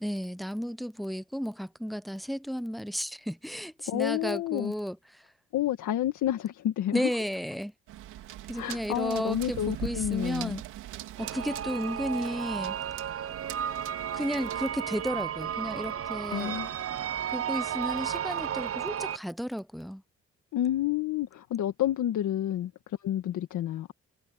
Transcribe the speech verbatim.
네. 나무도 보이고 뭐 가끔가다 새도 한 마리씩 오. 지나가고 오 자연 친화적인데요. 네. 그래서 그냥 아 너무 이렇게 좋은 보고 풍경이네요. 있으면 어 그게 또 은근히 그냥 그렇게 되더라고요. 그냥 이렇게 아. 보고 있으면은 시간이 또 이렇게 훌쩍 가더라고요. 음. 근데 어떤 분들은 그런 분들 있잖아요.